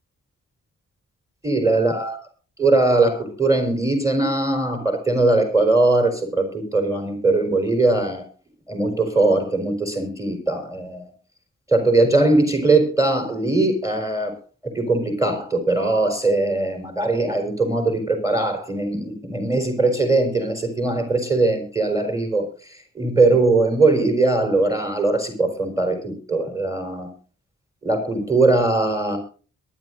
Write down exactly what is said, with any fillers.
Sì, la, la cultura, la cultura indigena, partendo dall'Ecuador e soprattutto arrivando in Perù e in Bolivia, è, è molto forte, molto sentita. Eh, certo, viaggiare in bicicletta lì è, è più complicato, però se magari hai avuto modo di prepararti nei, nei mesi precedenti, nelle settimane precedenti all'arrivo in Perù o in Bolivia, allora, allora si può affrontare tutto. La, la cultura